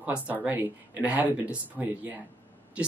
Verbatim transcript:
request already, and I haven't been disappointed yet. Just